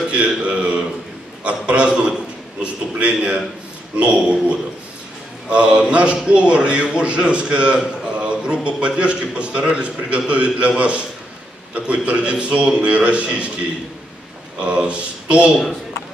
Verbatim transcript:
Э, отпраздновать наступление Нового года. Э, наш повар и его женская э, группа поддержки постарались приготовить для вас такой традиционный российский э, стол